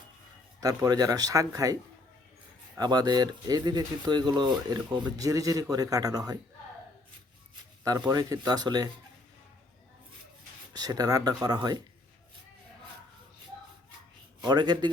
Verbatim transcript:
তারপরে যারা শাক খায় আমাদের এইদিকে কিন্তু এগুলো এরকম জিরি জিরি করে কাটানো হয়, তারপরে কিন্তু আসলে সেটা রান্না করা হয়। অনেকের দিকে